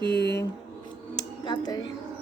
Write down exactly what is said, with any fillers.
কি